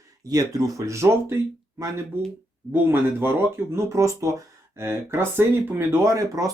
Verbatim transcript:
Є трюфель жовтий, в мене був. Був у мене два роки. Ну просто е, красиві помідори, просто